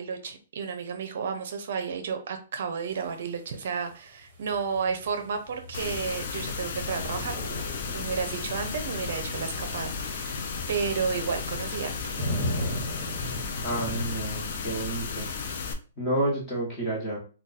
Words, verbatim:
Bariloche y una amiga me dijo, vamos a Ushuaia y yo acabo de ir a Bariloche, o sea, no hay forma porque yo ya tengo que entrar a trabajar. Me hubieras dicho antes, me hubiera hecho la escapada, pero igual conocía. Ay, no, qué bonito. No, yo tengo que ir allá.